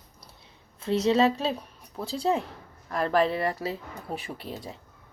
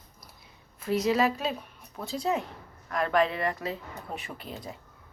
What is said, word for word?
ফ্রিজে রাখলে পচে যায় আর বাইরে রাখলে এখন শুকিয়ে যায়।